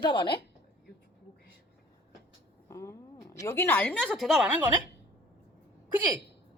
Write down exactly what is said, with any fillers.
대답 안 해? 아, 여기는 알면서 대답 안 한 거네? 그지?